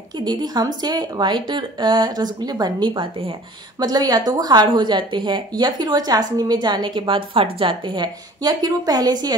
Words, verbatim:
कि दीदी हमसे वाइट रसगुल्ले बन नहीं पाते हैं, मतलब या तो वो हार्ड हो जाते हैं या फिर वो चाशनी में जाने के बाद फट जाते हैं या फिर वो पहले से